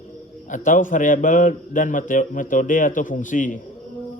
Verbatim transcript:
atau variabel dan metode atau fungsi.